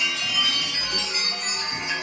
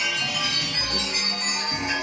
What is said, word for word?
(no speech)